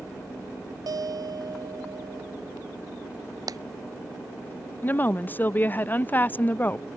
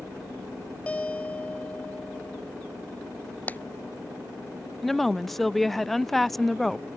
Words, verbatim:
In a moment Sylvia had unfastened the rope